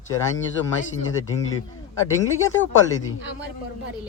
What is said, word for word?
ચરાઈ જો માસી ને ઢીંગલી આ ઢીંગલી ક્યાંથી ઉપાડી લીધી